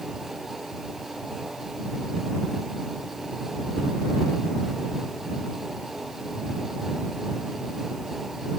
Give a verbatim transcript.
(no speech)